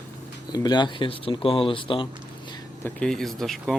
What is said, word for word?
бляхи з тонкого листа, такий із дашком.